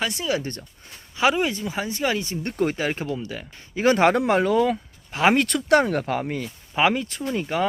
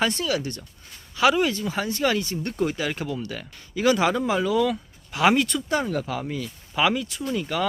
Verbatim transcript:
한 시간 안 되죠. 하루에 지금 한 시간이 지금 늦고 있다 이렇게 보면 돼. 이건 다른 말로 밤이 춥다는 거야. 밤이 밤이 추우니까